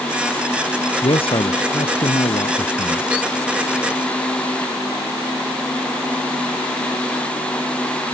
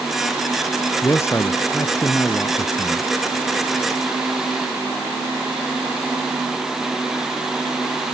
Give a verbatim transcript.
Yes, I was testing my luck this morning.